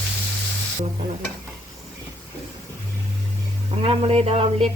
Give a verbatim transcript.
അങ്ങനെ നമ്മൾ ഇതാ ഉള്ളിയൊക്കെ